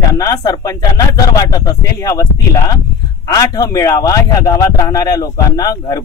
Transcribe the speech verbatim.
सदस्यांना सरपंचांना जर वाटत असेल ह्या वस्तीला आठ मिळावा, ह्या गावात राहणाऱ्या लोकांना घर